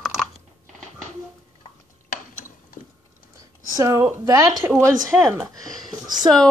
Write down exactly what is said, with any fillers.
So that was him. So